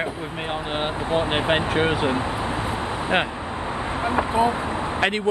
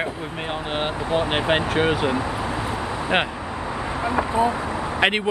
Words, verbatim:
With me on uh, the Bolton Adventures and yeah. And the pub. Any